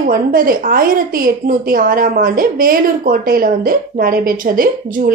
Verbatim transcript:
ஒன்பது ஆயிரத்தி எட்நூத்தி ஆறாம் ஆண்டு வேலூர் கோட்டையில வந்து நடைபெற்றது. ஜூலை